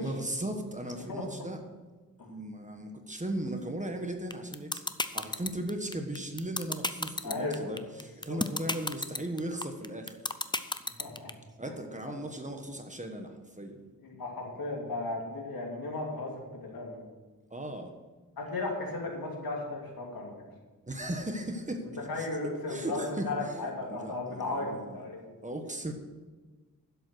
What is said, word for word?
ما بالظبط انا في الماتش ده ما ما كنتش فاهم ناكامورا هيعمل ايه تاني عشان يكسب. عارفين تريبل اتش كان بيشلنا انا مخصوص في الماتش ده، كان ناكامورا يعمل المستحيل ويخسر في الاخر. ساعتها كان عامل الماتش ده مخصوص عشان انا حرفيا حرفيا بتاع يعني نيمار خلاص كنت الامل اه هتلاقيه راح كسبك الماتش الجاي عشان انت مش متوقع انه يكسب. متخيل يكسب بتاعك ساعتها بتعيط. اقسم